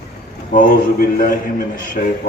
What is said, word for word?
औज़ु बिल्लाहि मिनश शैतानिर